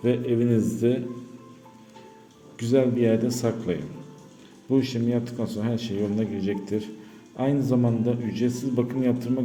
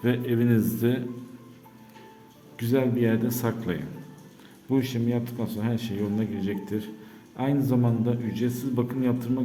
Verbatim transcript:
ve evinizde güzel bir yerde saklayın. Bu işlemi yaptıktan sonra her şey yoluna girecektir. Aynı zamanda ücretsiz bakım yaptırmak